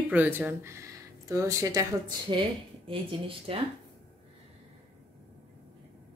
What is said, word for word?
প্রয়োজন। তো সেটা হচ্ছে এই জিনিসটা,